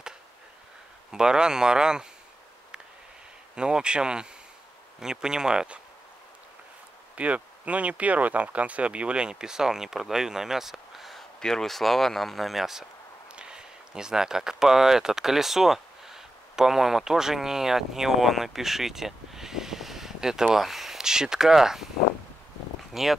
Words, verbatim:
баран, маран. Ну, в общем, не понимают. Ну, не первый, там в конце объявления писал, не продаю на мясо. Первые слова нам на мясо. Не знаю, как по этот колесо, по-моему, тоже не от него напишите. Этого щитка нет.